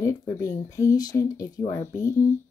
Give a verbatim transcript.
for being patient. If you are beaten,